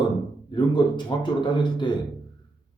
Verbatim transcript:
이런 것 종합적으로 따졌을 때